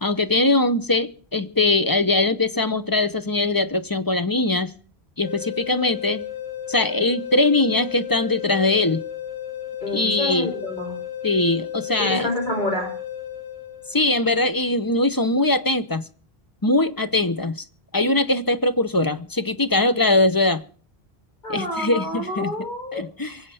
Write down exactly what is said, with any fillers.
Aunque tiene once, este, al- ya él empieza a mostrar esas señales de atracción con las niñas. Y específicamente, o sea, hay tres niñas que están detrás de él. ¿En Y serio? sí, o ¿Y qué sea, hace Samura? sí, en verdad, y, no, y son muy atentas, muy atentas. Hay una que esta es precursora, chiquitica, ¿no? Claro, de su edad. Este, Ah,